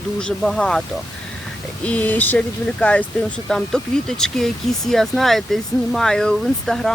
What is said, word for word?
дуже багато. І ще відволікаюсь тим, що там то квіточки якісь, я, знаєте, знімаю в інстаграм.